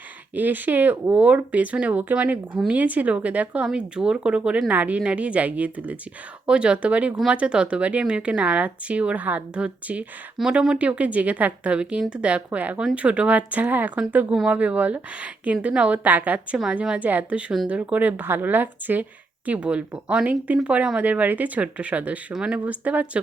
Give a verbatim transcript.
এসে ওর পেছনে ওকে মানে ঘুমিয়েছিল, ওকে দেখো আমি জোর করে করে নাড়িয়ে নাড়িয়ে জাগিয়ে তুলেছি। ও যতবারই ঘুমাচ্ছে ততবারই আমি ওকে নাড়াচ্ছি, ওর হাত ধরছি, মোটামুটি ওকে জেগে থাকতে হবে। কিন্তু দেখো এখন ছোটো বাচ্চারা এখন তো ঘুমাবে বলো, কিন্তু না ও তাকাচ্ছে মাঝে মাঝে, এত সুন্দর করে, ভালো লাগছে কি বলবো। অনেক দিন পরে আমাদের বাড়িতে ছোট্ট সদস্য, মানে বুঝতে পারছো